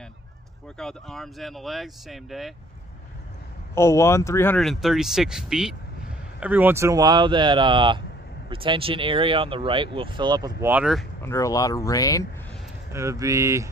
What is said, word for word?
And work out the arms and the legs same day. Oh one, three hundred thirty-six feet. Every once in a while that uh, retention area on the right will fill up with water under a lot of rain. It'll be